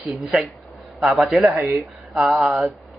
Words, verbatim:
虔誠啊，或者咧係啊